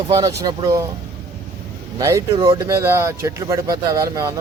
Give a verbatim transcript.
తుఫాన్ వచ్చినప్పుడు night road మీద చెట్లు పడిపోతే వేళ మేము